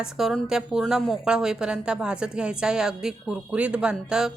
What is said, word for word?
Gas करून त्या पूर्ण मोकळा होईपर्यंत भाजत घ्यायचा आहे. अगदी कुरकुरीत बनतं.